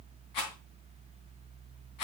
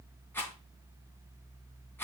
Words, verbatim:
(no speech)